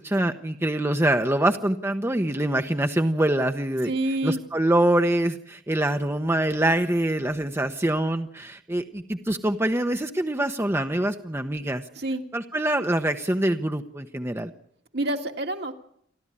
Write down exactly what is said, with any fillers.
Escucha increíble, o sea, lo vas contando y la imaginación vuela así de los Sí. colores, el aroma, el aire, la sensación, eh, y que tus compañeros me decías que no ibas sola, ¿no?, ibas con amigas. Sí. ¿Cuál fue la la reacción del grupo en general? Mira, se éramos